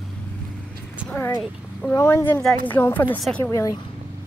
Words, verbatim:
All right, Rowan Zimzak is going for the second wheelie.